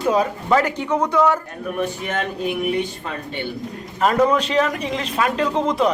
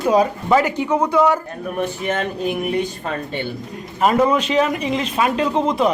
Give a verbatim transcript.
বাইরে কি কবুতর? Andalusian English fantail. Andalusian English fantail কবুতর।